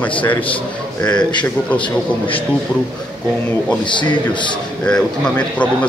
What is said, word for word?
As séries é, chegou para o senhor como estupro, como homicídios, é, ultimamente problemas